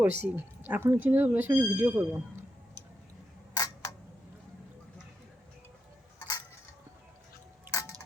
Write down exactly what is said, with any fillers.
করছি, এখন কিন্তু তোমাদের সঙ্গে ভিডিও করবো।